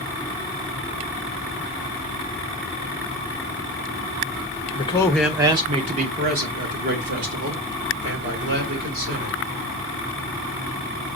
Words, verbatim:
The Kohen asked me to be present at the great festival, and I gladly consented.